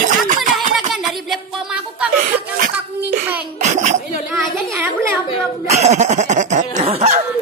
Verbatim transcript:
Aku udah enaknya dari Black Poma aku kan pakai aku ngimpeng. Nah, jadi aku lewat